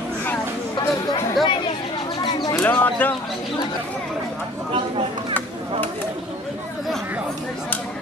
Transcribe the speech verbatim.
Hello, Adam.